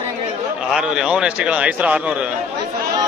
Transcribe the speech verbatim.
ಆರೂರು ಅವನು ಎಷ್ಟಿಗಳ ಐದು ಸಾವಿರ ಆರುನೂರು